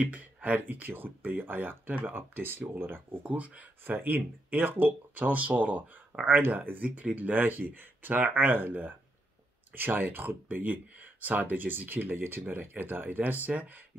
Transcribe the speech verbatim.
İp her iki hutbeyi ayakta ve abdestli olarak okur. فَاِنْ اِقْتَصَرَ عَلَى ذِكْرِ اللّٰهِ تَعَالَى Şayet hutbeyi sadece zikirle yetinerek eda ederse